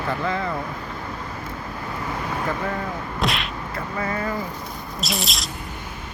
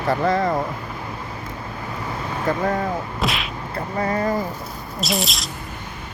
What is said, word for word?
กัดแล้วกัดแล้วกัดแล้ว